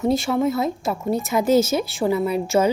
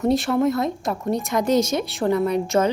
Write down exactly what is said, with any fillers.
যখনই সময় হয় তখনই ছাদে এসে সোনামার জল